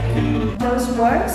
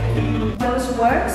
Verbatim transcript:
Those works